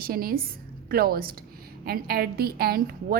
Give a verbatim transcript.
is closed, and at the end what